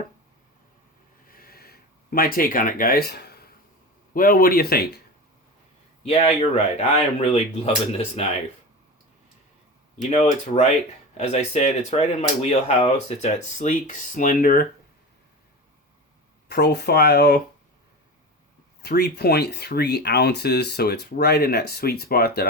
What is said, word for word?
My take on it, guys. Well, what do you think? Yeah, you're right. I am really loving this knife. You know, it's right, as I said, it's right in my wheelhouse. It's that sleek, slender profile, three point three ounces, so it's right in that sweet spot that